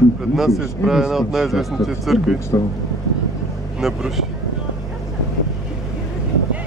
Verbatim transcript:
Пред нас се изправя една от най-известните църкви на Бруш.